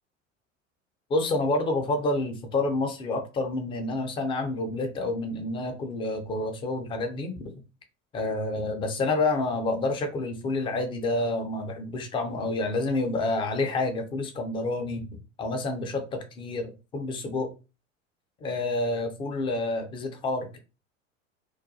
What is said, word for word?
بص، انا برضو بفضل الفطار المصري اكتر من ان انا مثلا اعمل اومليت او من ان انا اكل كرواسون والحاجات دي. أه بس انا بقى ما بقدرش اكل الفول العادي ده، ما بحبوش طعمه قوي، يعني لازم يبقى عليه حاجه، فول اسكندراني او مثلا بشطه كتير، فول بالسجق، أه فول آه، بزيت حار.